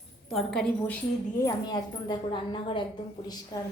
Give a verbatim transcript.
তরকারি বসিয়ে দিয়ে আমি একদম দেখো রান্নাঘর একদম পরিষ্কার